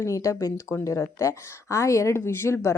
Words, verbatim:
ನೀಟಾಗಿ ಬೆಂದ್ಕೊಂಡಿರುತ್ತೆ. ಆ ಎರಡು ವಿಷಲ್ ಬರೋ